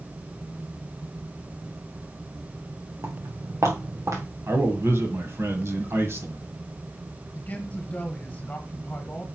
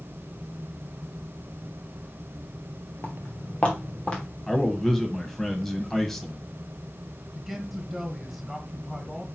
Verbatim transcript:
I will visit my friends in Iceland. Again, Zygdalius had occupied all